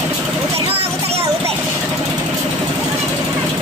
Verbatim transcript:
Upe, no va a gustar ya, Upe.